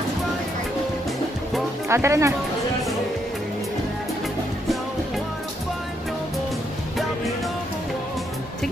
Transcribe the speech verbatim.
Ah, tara na.